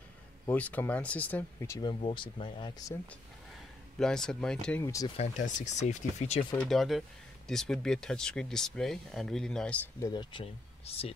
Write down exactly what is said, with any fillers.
voice command system, which even works with my accent. Blind spot monitoring, which is a fantastic safety feature for your daughter. This would be a touchscreen display and really nice leather trim seat.